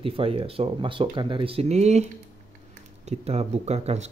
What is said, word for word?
rectifier. So masukkan dari sini, kita bukakan